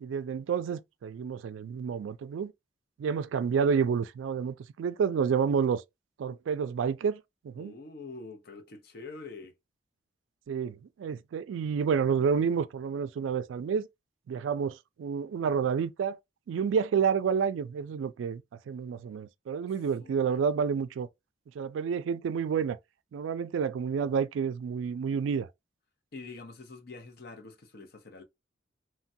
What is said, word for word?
Y desde entonces pues, seguimos en el mismo motoclub. Ya hemos cambiado y evolucionado de motocicletas. Nos llamamos los Torpedos Biker. Uh-huh. Uh, pero qué chévere. Sí, este, y bueno, nos reunimos por lo menos una vez al mes. Viajamos un, una rodadita y un viaje largo al año. Eso es lo que hacemos más o menos. Pero es muy divertido, la verdad vale mucho, mucho la pena. Y hay gente muy buena. Normalmente la comunidad biker es muy, muy unida. Y digamos esos viajes largos que sueles hacer al